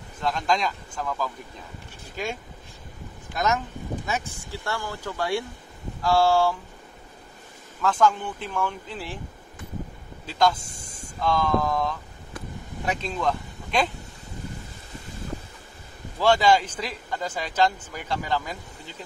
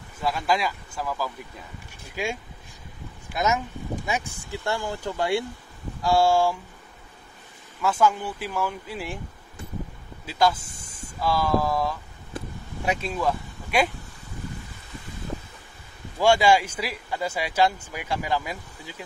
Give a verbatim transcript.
Silahkan tanya sama pabriknya. Oke okay? Sekarang next kita mau cobain um, masang multi mount ini di tas uh, trekking gua. Oke okay? Gua ada istri, ada saya Chan sebagai kameramen. Tunjukin